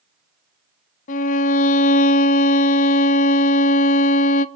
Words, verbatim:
(no speech)